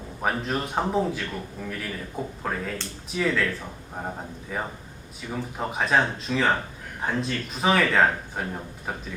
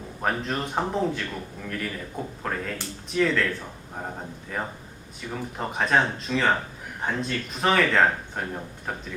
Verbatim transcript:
완주 삼봉지구 옥유린 에코폴의 입지에 대해서 알아봤는데요. 지금부터 가장 중요한 단지 구성에 대한 설명 부탁드리겠습니다.